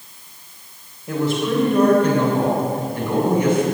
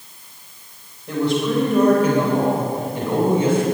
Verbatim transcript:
It was pretty dark in the hall, and only a